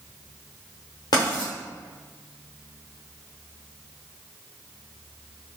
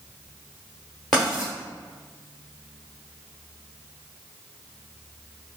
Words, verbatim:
(no speech)